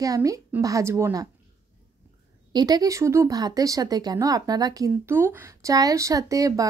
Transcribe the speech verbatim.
আমি ভাজবো না। এটাকে শুধু ভাতের সাথে কেন, আপনারা কিন্তু চায়ের সাথে বা